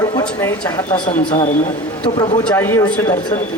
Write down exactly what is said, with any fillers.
कुछ नहीं चाहता संसार में, तो प्रभु जाइए उसे दर्शन